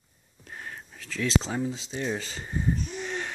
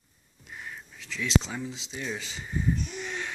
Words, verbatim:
Jay's climbing the stairs.